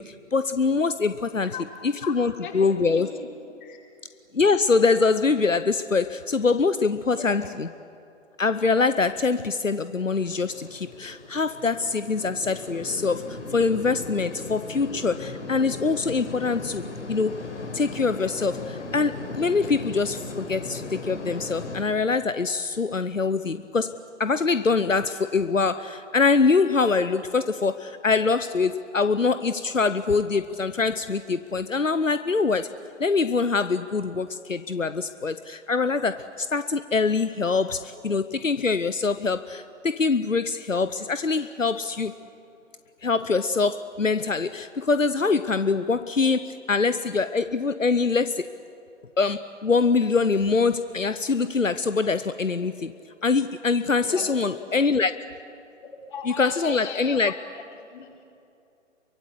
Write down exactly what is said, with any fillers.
But most importantly, if you want to grow wealth, yes, so there's us being at this point. So, but most importantly, I've realized that ten percent of the money is just to keep. Have that savings aside for yourself, for investment, for future. And it's also important to, you know, take care of yourself. And many people just forget to take care of themselves. And I realized that it's so unhealthy because I've actually done that for a while. And I knew how I looked. First of all, I lost weight. I would not eat throughout the whole day because I'm trying to meet a point. And I'm like, you know what? Let me even have a good work schedule at this point. I realized that starting early helps, you know, taking care of yourself helps, taking breaks helps. It actually helps you help yourself mentally because there's how you can be working and let's say you're e- even earning, let's say, um, one million a month and you're still looking like somebody that's not earning anything. And you, and you can see someone earning like, you can see someone like earning like